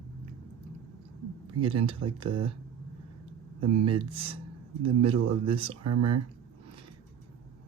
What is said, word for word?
bring it into like the the mids, the middle of this armor.